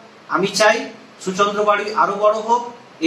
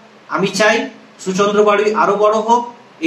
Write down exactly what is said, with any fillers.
আমি চাই সুচন্দ্র বাড়ি আরো বড় হোক।